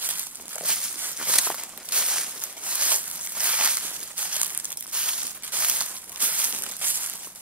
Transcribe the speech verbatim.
(no speech)